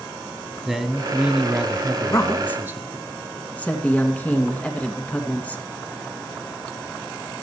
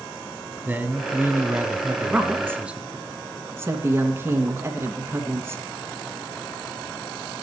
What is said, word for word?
Then, leaning rather heavily on the crucible, said the young king with evident repugnance,